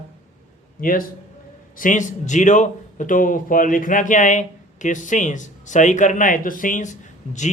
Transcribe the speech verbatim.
yes, since zero तो लिखना क्या है कि सिंस, सही करना है तो सिंस जी